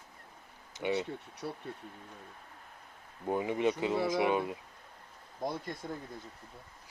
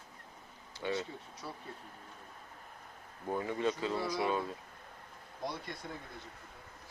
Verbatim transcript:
Evet. Hiç kötü, çok kötü. Boynu bile kırılmış olabilir. Balıkesir'e gidecek burada.